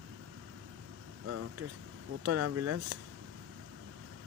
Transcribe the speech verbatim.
Okay, call an ambulance.